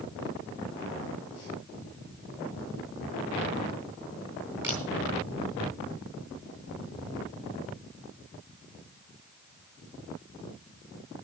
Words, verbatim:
(no speech)